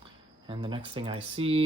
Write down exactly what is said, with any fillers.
And the next thing I see